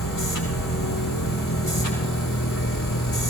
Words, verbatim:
(no speech)